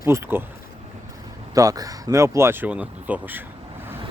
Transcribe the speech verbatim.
Пустко. Так, не оплачувано до того ж.